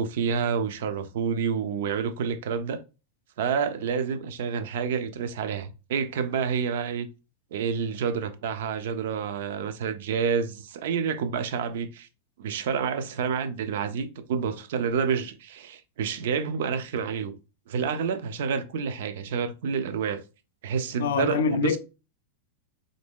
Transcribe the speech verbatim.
فيها ويشرفوني ويعملوا كل الكلام ده، فلازم اشغل حاجه يترس عليها. ايه كان بقى هي بقى ايه؟ إيه الجادرا بتاعها؟ جادرا مثلا جاز، ايا يكن بقى، شعبي، مش فارقه معايا، بس فارقه معايا ان المعازيم تكون مبسوطه، لان انا مش مش جايبهم ارخم عليهم. في الاغلب هشغل كل حاجه، هشغل كل الانواع، بحس ان اه انا تعمل ميك بس.